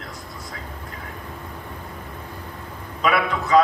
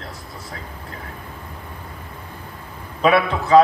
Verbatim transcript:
परंतु